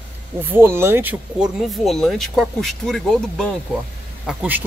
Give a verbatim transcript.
o volante, o couro no volante com a costura igual do banco, ó. A costura